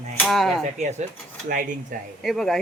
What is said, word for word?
नाही, त्यासाठी असं स्लायडिंगचं आहे. हे बघा